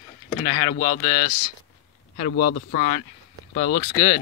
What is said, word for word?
and I had to weld this, had to weld the front, but it looks good.